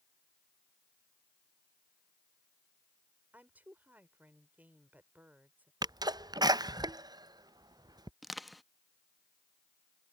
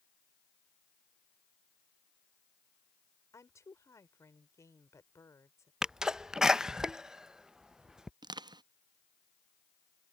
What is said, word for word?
I'm too high for any game but birds.